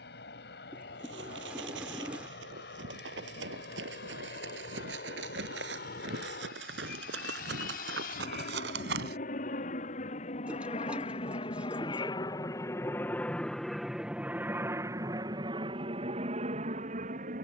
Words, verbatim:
(no speech)